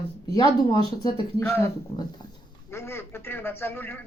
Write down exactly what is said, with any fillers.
Я думала, що це технічна документація. Ні, ні, потрібно, це нуль.